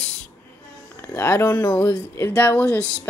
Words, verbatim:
I don't know if, if that was a spell.